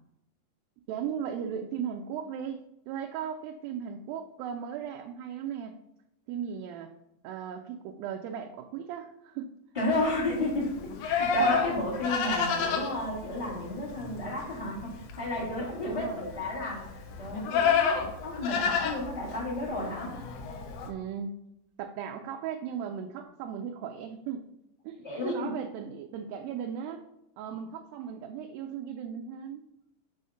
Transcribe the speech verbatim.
Chán như vậy thì luyện phim Hàn Quốc đi. Tôi thấy có cái phim Hàn Quốc ờ, mới ra ông hay lắm nè. Phim gì nhỉ? Ờ, Khi cuộc đời cho bạn quả quýt á. Trời ơi! Đó, cái bộ phim mà chữa, ơ, chữa lành những vết thương đã rách á hả? Hay là chữa những vết thương đã lành? Trời ơi, khóc mệt mỏi luôn á, tại sao đi nhớ rồi hả? Ừ. Tập nào cũng khóc hết nhưng mà mình khóc xong mình thấy khỏe. Vậy Nó nói luôn. về tình tình cảm gia đình á. Ờ, mình khóc xong mình cảm thấy yêu thương gia đình mình hơn.